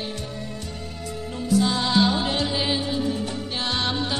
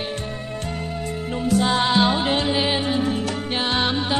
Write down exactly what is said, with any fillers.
หนุ่มสาวเดินเล่นยามตะ